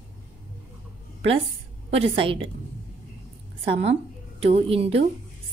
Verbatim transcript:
plus ഒരു side സമം two into